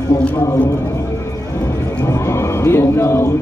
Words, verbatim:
You know.